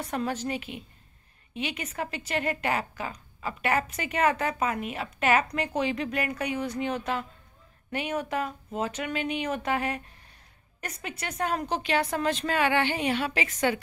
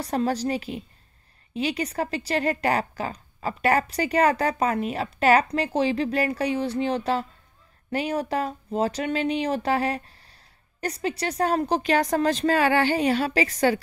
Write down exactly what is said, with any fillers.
समझने की। ये किसका पिक्चर है? टैप का। अब टैप से क्या आता है? पानी। अब टैप में कोई भी ब्लेंड का यूज़ नहीं होता, नहीं होता, वाटर में नहीं होता है। इस पिक्चर से हमको क्या समझ में आ रहा है? यहाँ पे एक सर्कल